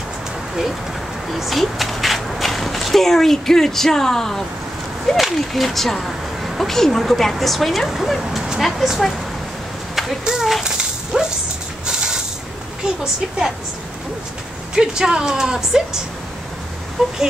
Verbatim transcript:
Okay, easy. Very good job. Very good job. Okay, you want to go back this way now? Come on, back this way. Good girl. Whoops. Okay, we'll skip that this time. Good job. Sit. Okay.